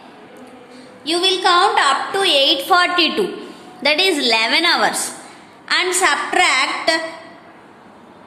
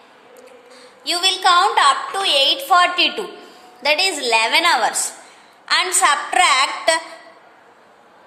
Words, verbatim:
You will count up to eight forty-two, that is eleven hours, and subtract